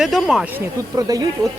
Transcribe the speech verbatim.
Це домашні. Тут продають от